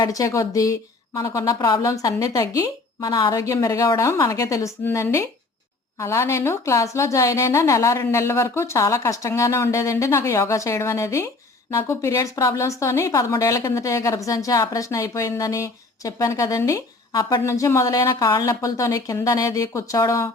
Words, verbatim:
గడిచే కొద్దీ మనకున్న ప్రాబ్లమ్స్ అన్నీ తగ్గి మన ఆరోగ్యం మెరుగవడం మనకే తెలుస్తుందండి. అలా నేను క్లాస్లో జాయిన్ అయిన నెల రెండు నెలల వరకు చాలా కష్టంగానే ఉండేదండి నాకు యోగా చేయడం అనేది. నాకు పీరియడ్స్ ప్రాబ్లమ్స్తోని పదమూడేళ్ల కిందటే గర్భసంచి ఆపరేషన్ అయిపోయిందని చెప్పాను కదండి. అప్పటి నుంచి మొదలైన కాళ్ళ నొప్పులతోని కింద అనేది కూర్చోవడం